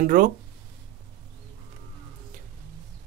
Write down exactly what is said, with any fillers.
row.